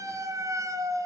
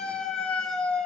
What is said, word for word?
(no speech)